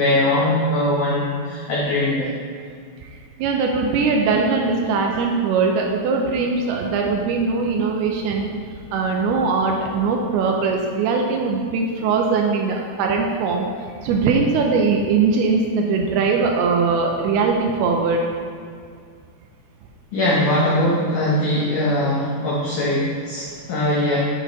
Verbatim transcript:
when on uh, one uh, dreamed. Yeah, that would be a dull and stagnant world. Without dreams, uh, there would be no innovation, uh, no art, no progress. Reality would be frozen in the current form. So, dreams are the engines that drive uh, reality forward. Yeah, and what about uh, the uh, upsides? Uh, yeah,